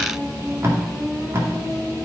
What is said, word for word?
(no speech)